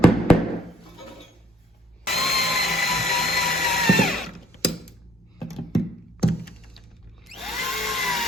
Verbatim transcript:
(no speech)